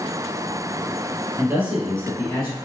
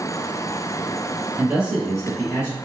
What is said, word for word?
And thus it is that the adjective